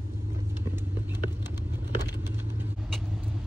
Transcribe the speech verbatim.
(no speech)